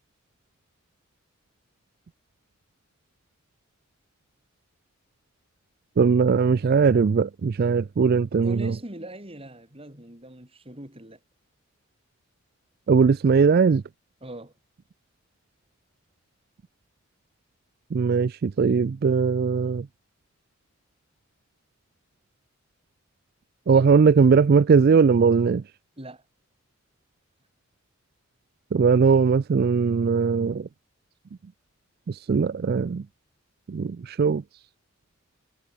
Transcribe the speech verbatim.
طب ما- مش عارف بقى، مش عارف، قول انت مين قول هو. اسم لأي لاعب، لازم ده من شروط اللعب. ابو الاسماعيلي عادي. اه. ماشي طيب. آه، هو احنا قلنا كان بيلعب في مركز ايه ولا ما قلناش؟ لا. طب هل هو مثلا، آه، بس لا، آه، مش هو.